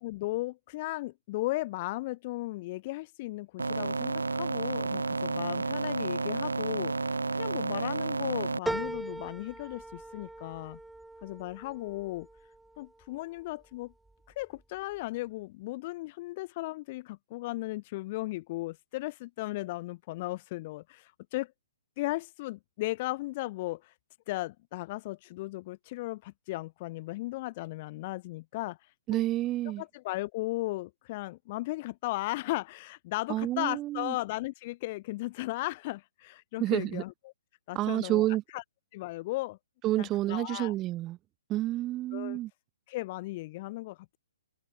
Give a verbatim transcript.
어 너 그냥 너의 마음을 좀 얘기할 수 있는 곳이라고 생각하고 그냥 가서 마음 편하게 얘기하고 그냥 뭐 말하는 것만으로도 많이 해결될 수 있으니까 가서 말하고 뭐 부모님들한테 뭐 크게 걱정할 일 아니고 모든 현대 사람들이 갖고 가는 질병이고 스트레스 때문에 나오는 번아웃은 어 어쩔게 할 수 내가 혼자 뭐 진짜 나가서 주도적으로 치료를 받지 않고 아니면 행동하지 않으면 안 나아지니까 너무 네. 걱정하지 말고 그냥 마음 편히 갔다 와. "나도 갔다 어. 왔어. 나는 지금 이렇게 괜찮잖아." 이렇게 얘기하고 나처럼 아 너무 좋은 낙하하지 말고 좋은 "그냥 갔다 조언을 해 와." 주셨네요. 음. 그렇게 많이 얘기하는 것 같아.